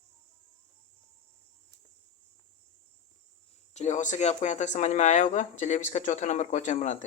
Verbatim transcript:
चलिए, हो सके आपको यहाँ तक समझ में आया होगा। चलिए अब इसका चौथा नंबर क्वेश्चन बनाते हैं।